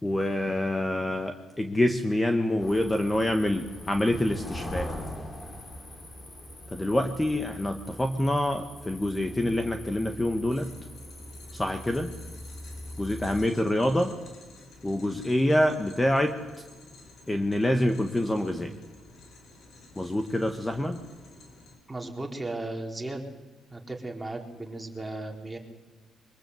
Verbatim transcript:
والجسم ينمو ويقدر ان هو يعمل عملية الاستشفاء. فدلوقتي احنا اتفقنا في الجزئيتين اللي احنا اتكلمنا فيهم دولت، صح كده؟ جزئية أهمية الرياضة وجزئية بتاعة إن لازم يكون في نظام غذائي. مظبوط كده يا أستاذ أحمد؟ مظبوط يا زياد، أتفق معاك بنسبة مية.